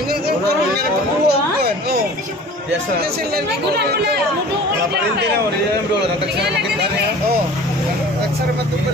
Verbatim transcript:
Biasa. Gula mo na. Kapalin din ako. Hindi na yung doon. Nagtaksara makita niya. Oo. Nagtaksara pa